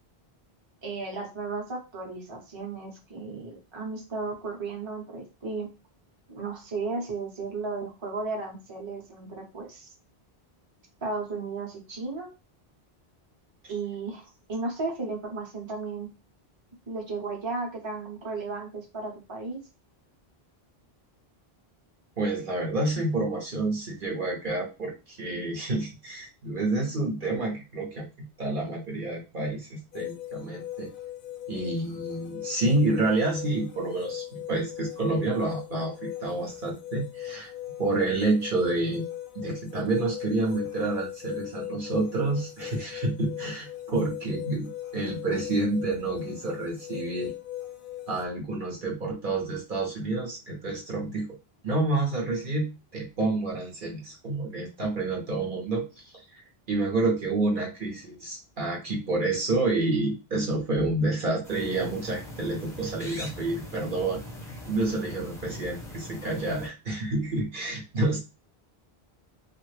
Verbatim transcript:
eh, las nuevas actualizaciones que han estado ocurriendo entre este, no sé así decirlo, el juego de aranceles entre pues Estados Unidos y China. Y, y no sé si la información también les llegó allá, qué tan relevante es para tu país. Pues la verdad esa información sí llegó acá porque pues, es un tema que creo que afecta a la mayoría de países técnicamente. Y sí, en realidad sí, por lo menos mi país que es Colombia lo ha, lo ha afectado bastante por el hecho de, de que también nos querían meter aranceles a nosotros porque el presidente no quiso recibir a algunos deportados de Estados Unidos, entonces Trump dijo, no me vas a recibir, te pongo aranceles, como que está fregando a todo el mundo. Y me acuerdo que hubo una crisis aquí por eso y eso fue un desastre y a mucha gente le tocó salir a pedir perdón. Incluso le dijeron al presidente que se callara. Nos